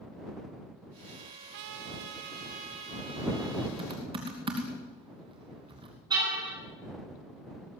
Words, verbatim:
(no speech)